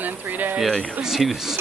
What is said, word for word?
In three days. Yeah, you haven't seen this.